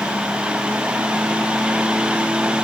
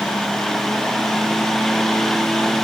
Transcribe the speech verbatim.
(no speech)